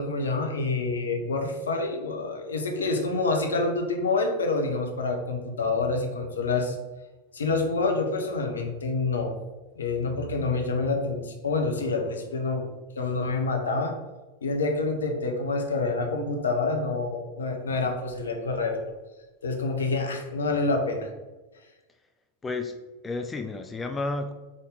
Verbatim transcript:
¿Cómo se llama? Eh, Warfarin, wa- ese que es como así Call of Duty Mobile, pero digamos para computadoras y consolas. Si lo has jugado, yo personalmente no. Eh, no porque no me llame la atención. O bueno, sí, al principio no, digamos, no me mataba. Y un día que lo intenté como descargar en la computadora, no, no, no era posible correrlo. Entonces como que dije, ah, no vale la pena. Pues eh, sí, mira, se llama